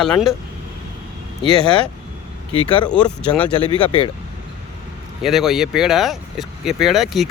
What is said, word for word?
लंड, ये है कीकर उर्फ जंगल जलेबी का पेड़। ये देखो ये पेड़ है, इस ये पेड़ है कीकर